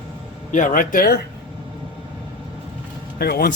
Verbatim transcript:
Yeah, right there. I got one